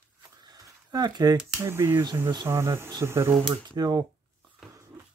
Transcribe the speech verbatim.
Okay, maybe using this on it's a bit overkill.